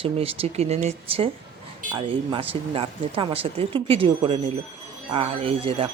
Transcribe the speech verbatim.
সে মিষ্টি কিনে নিচ্ছে আর এই মাসির নাতনিটা আমার সাথে একটু ভিডিও করে নিল। আর এই যে দেখো